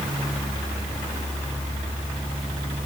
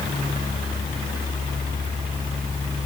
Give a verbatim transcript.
(no speech)